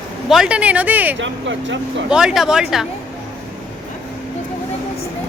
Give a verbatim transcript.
বলটা নেন ওদি, বলটা বলটা